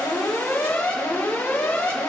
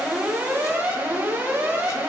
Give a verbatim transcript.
(no speech)